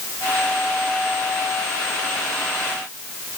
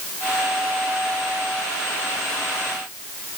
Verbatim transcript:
(no speech)